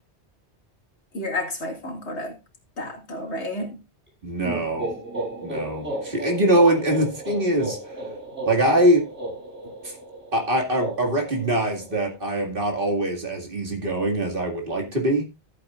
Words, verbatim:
Your ex-wife won't go to that though, right? No, no. She, and you know, and, and the thing is, like I, I, I, I recognize that I am not always as easygoing as I would like to be.